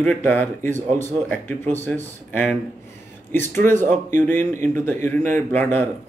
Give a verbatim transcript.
ureter is also active process, and storage of urine into the urinary bladder